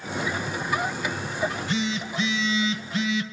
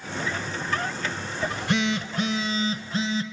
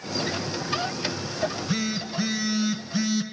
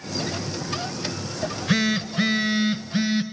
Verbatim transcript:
(no speech)